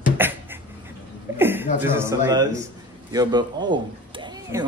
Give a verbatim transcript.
This is some Luz. Yo, but oh, damn.